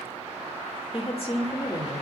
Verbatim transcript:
He had seen her a little,